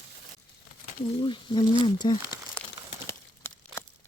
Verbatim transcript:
อุ้ยงามๆจ้ะ